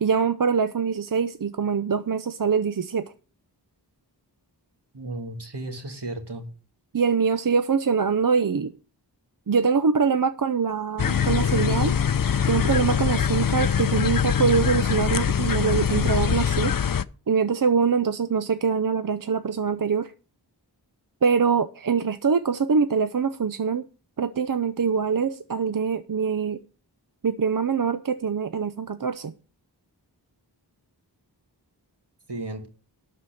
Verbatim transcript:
Y ya van para el iPhone dieciséis y como en dos meses sale el diecisiete. Mm, sí, eso es cierto. Y el mío sigue funcionando y yo tengo un problema con la, con la señal. Tengo un problema con la SIM card que yo nunca he podido solucionarlo y me lo entregaron así. Y me de segundo, entonces no sé qué daño le habrá hecho a la persona anterior. Pero el resto de cosas de mi teléfono funcionan prácticamente iguales al de mi, mi prima menor que tiene el iPhone catorce. Sí,